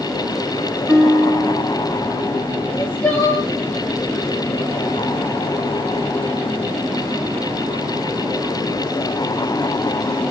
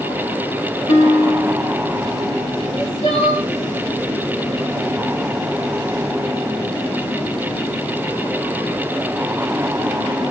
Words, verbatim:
(no speech)